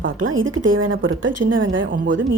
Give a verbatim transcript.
பார்க்கலாம். இதுக்கு தேவையான பொருட்கள்: சின்ன வெங்காயம் ஒம்பது,